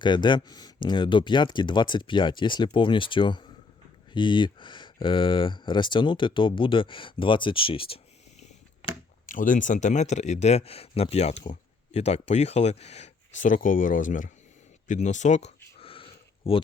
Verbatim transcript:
йде до п'ятки двадцять п'ять. Якщо повністю її е, розтягнути, то буде двадцять шість. один сантиметр йде на п'ятку. І так, поїхали. сороковий розмір. Під носок.